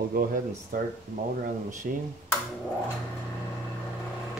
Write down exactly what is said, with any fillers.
I'll go ahead and start the motor on the machine.